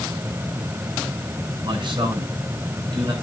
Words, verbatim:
My son, do not